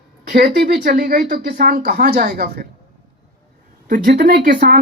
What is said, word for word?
खेती भी चली गई तो किसान कहाँ जाएगा फिर? तो जितने किसान